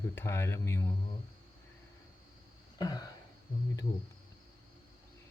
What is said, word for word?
สุดท้ายแล้วมิวไม่ถูก